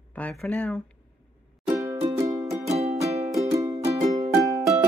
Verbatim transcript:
Bye for now.